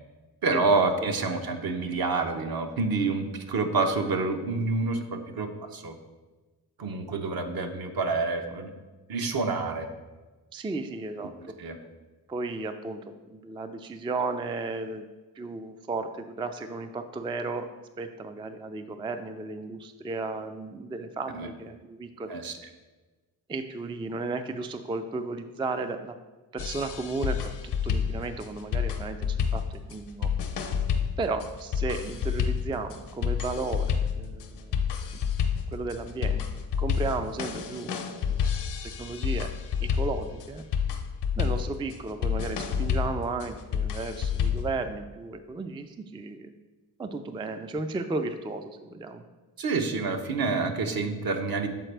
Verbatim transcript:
Però alla fine siamo sempre in miliardi, no, quindi un piccolo passo per ognuno, se fa il piccolo passo, comunque dovrebbe, a mio parere, risuonare. Sì, sì, Comunque esatto. sia. Poi appunto la decisione più forte, più drastica, con un impatto vero, spetta magari a dei governi, a delle industrie, delle Eh beh, fabbriche anche più piccole. eh sì. E più lì non è neanche giusto colpevolizzare la la persona comune per tutto l'inquinamento, quando magari veramente il suo impatto è minimo. Però se interiorizziamo come valore, ehm, quello dell'ambiente, compriamo sempre più tecnologie ecologiche, nel nostro piccolo poi magari spingiamo anche verso dei governi più ecologistici, va tutto bene, c'è un circolo virtuoso se vogliamo. Sì, sì, ma alla fine anche se internali